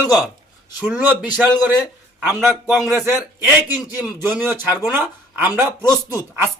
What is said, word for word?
ষোলো বিশাল করে আমরা কংগ্রেসের এক ইঞ্চি জমিও ছাড়বো না। আমরা প্রস্তুত। আজকে